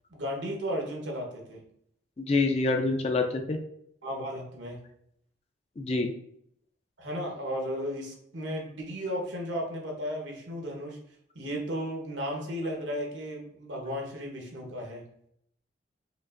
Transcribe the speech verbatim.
गाड़ी तो अर्जुन चलाते थे जी जी, अर्जुन चलाते थे। महाभारत में, जी। है ना। और इसमें डी ऑप्शन जो आपने बताया विष्णु धनुष, ये तो नाम से ही लग रहा है कि भगवान श्री विष्णु का है।